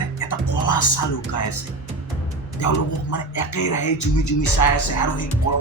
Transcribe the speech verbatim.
এটা কলা চাল লুকাই আছে। তেওঁলোকক মানে একেৰাহে জুমি জুমি চাই আছে আৰু সেই